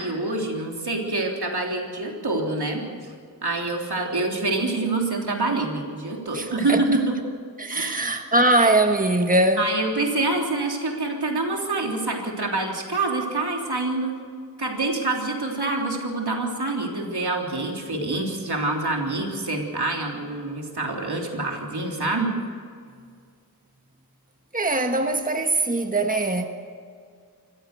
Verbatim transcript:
E hoje, não sei, porque eu trabalhei o dia todo, né? Aí eu falo, eu diferente de você, eu trabalhei, né, o dia todo. Ai, amiga. Aí eu pensei, ai, você acha que eu quero até dar uma saída, sabe? Que eu trabalho de casa, né? Ficar, ai, saindo, ficar dentro de casa o dia todo. Eu falei, ah, acho que eu vou dar uma saída, ver alguém diferente, chamar uns amigos, sentar em algum restaurante, barzinho, sabe? É, dá uma esparecida, né?